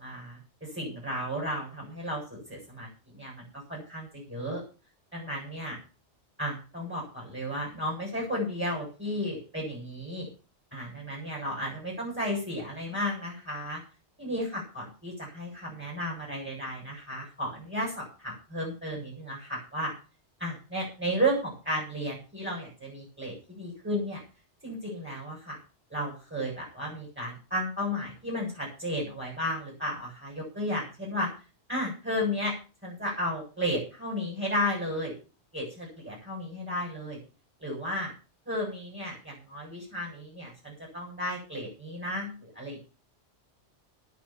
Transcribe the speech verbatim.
อ่าเป็นสิ่งเร้าเราทำให้เราสูญเสียสมาธิเนี่ยมันก็ค่อนข้างจะเยอะดังนั้นเนี่ยอะต้องบอกก่อนเลยว่าน้องไม่ใช่คนเดียวที่เป็นอย่างงี้อ่าดังนั้นเนี่ยเราอาจจะไม่ต้องใจเสียอะไรมากนะคะทีนี้ค่ะก่อนที่จะให้คำแนะนำอะไรใดๆนะคะขออนุญาตสอบถามเพิ่มเติมนิดนึงอะค่ะว่าอ่ะเนี่ยในเรื่องของการเรียนที่เราอยากจะมีเกรดที่ดีขึ้นเนี่ยจริงๆแล้วอะค่ะเราเคยแบบว่ามีการตั้งเป้าหมายที่มันชัดเจนเอาไว้บ้างหรือเปล่าอะคะยกตัวอย่างเช่นว่าอะเทอมเนี้ยฉันจะเอาเกรดเท่านี้ให้ได้เลยเกรดเฉลี่ยเท่านี้ให้ได้เลยหรือว่าเทอมนี้เนี่ยอย่างน้อยวิชานี้เนี่ยฉันจะต้องได้เกรดนี้นะหรืออะไร